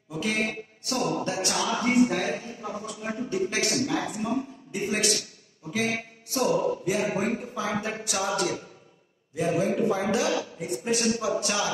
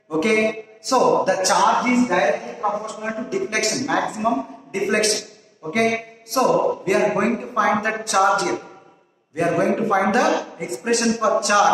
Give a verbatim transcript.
Okay, so the charge is directly proportional to deflection, maximum deflection. Okay, so we are going to find the charge here. We are going to find the expression for charge.